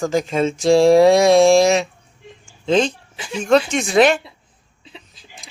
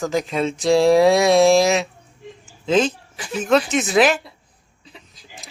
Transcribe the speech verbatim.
সাথে খেলছে। এই কি করছিস রে?